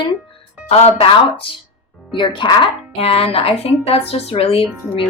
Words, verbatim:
about your cat, and I think that's just really, really